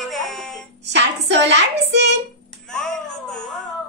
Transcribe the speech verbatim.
Şarkı söyler misin?